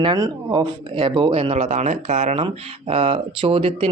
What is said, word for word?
None of above എന്നുള്ളതാണ്. കാരണം ചോദ്യത്തിന്